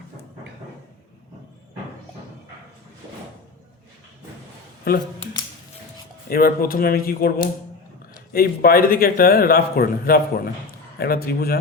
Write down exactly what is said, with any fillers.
হলো। এবার প্রথমে আমি কি করব, এই বাইরে দিকে একটা রাফ করে না রাফ করে না একটা ত্রিভুজ